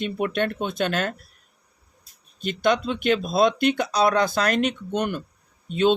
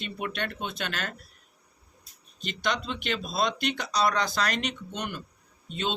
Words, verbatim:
important question है कि तत्व के भौतिक और रासायनिक गुण योग